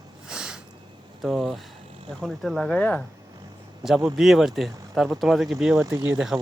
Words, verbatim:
তো এখন এটা লাগাইয়া যাবো বিয়ে বাড়িতে, তারপর তোমাদেরকে বিয়ে বাড়িতে গিয়ে দেখাবো।